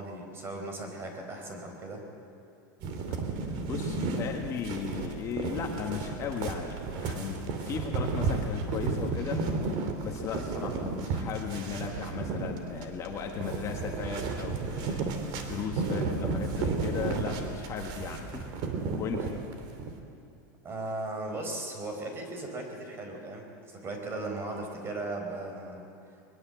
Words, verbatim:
بسبب مثلا حاجه كانت احسن او كده؟ بص بيتهيألي لا مش قوي يعني. في فترات مثلا كانت كويسه وكده، بس لا الصراحه كنت حابب ان انا ارجع مثلا لاوقات المدرسه فاهم او دروس فاهم كده. لا مش حابب يعني. وانت؟ آه بص هو في اكيد في ذكريات كتير حلوه فاهم، ذكريات كده لما اقعد افتكرها